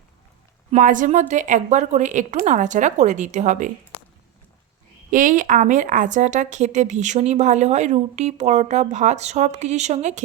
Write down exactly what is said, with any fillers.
মাঝে মধ্যে একবার করে একটু নাড়াচাড়া করে দিতে হবে। এই আমের আচারটা খেতে ভীষণই ভালো হয়, রুটি, পরোটা, ভাত সব কিছুর সঙ্গে